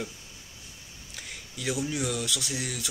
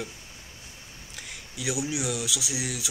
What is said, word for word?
il est revenu euh, sur ses sur